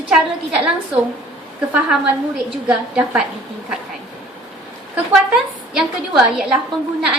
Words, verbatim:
Secara tidak langsung, kefahaman murid juga dapat ditingkatkan. Kekuatan yang kedua ialah penggunaan